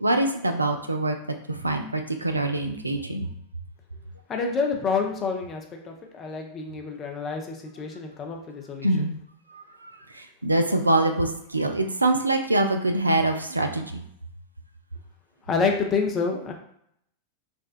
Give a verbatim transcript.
What is it about your work that you find particularly engaging? I enjoy the problem solving aspect of it. I like being able to analyze a situation and come up with a solution. That's a valuable skill. It sounds like you have a good head of strategy. I like to think so.